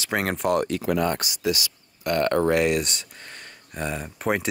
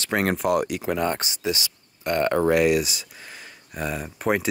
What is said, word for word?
spring and fall equinox, this uh, array is uh, pointed